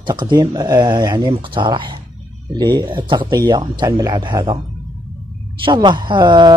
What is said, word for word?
تقديم يعني مقترح للتغطية نتاع الملعب هذا ان شاء الله.